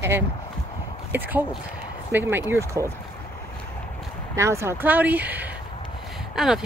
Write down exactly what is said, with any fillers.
and it's cold. It's making my ears cold. Now it's all cloudy. I don't know if you